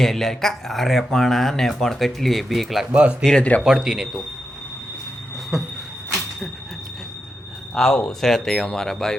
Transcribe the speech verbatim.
એટલે અરે પણ આને પણ કેટલી બીક લાગે. બસ ધીરે ધીરે પડતી નહીં તું. આવું છે તે અમારા બાયું.